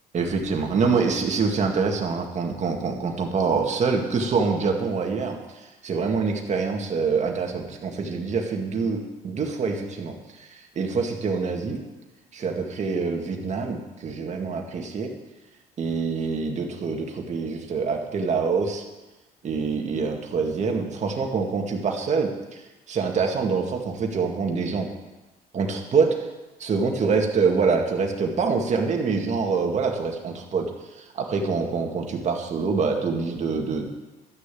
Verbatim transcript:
Effectivement. Non, moi, c'est c'est aussi intéressant hein, quand, quand- quand- quand on part seul, que ce soit au Japon ou ailleurs, c'est vraiment une expérience euh, intéressante. Parce qu'en fait, je l'ai déjà fait deux, deux fois, effectivement. Et une fois, c'était en Asie. Je suis à peu près euh, Vietnam, que j'ai vraiment apprécié. Et d'autres d'autres pays juste à côté, Laos et, et un troisième. Franchement, quand, quand tu pars seul, c'est intéressant dans le sens qu'en fait, tu rencontres des gens entre potes. Souvent, tu restes, euh, voilà, tu restes pas enfermé, mais genre, euh, voilà, tu restes entre potes. Après, quand, quand, quand tu pars solo, bah, tu es obligé de, de,